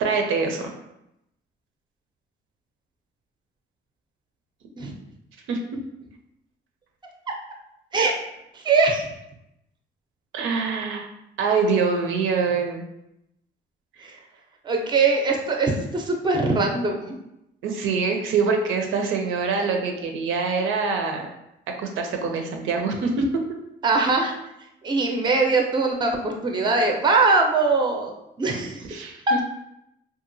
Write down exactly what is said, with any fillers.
Tráete eso. Ay, Dios mío. Ok, esto, esto está súper random. Sí, sí, porque esta señora lo que quería era acostarse con el Santiago. Ajá. Y media tuvo una oportunidad de ¡vamos!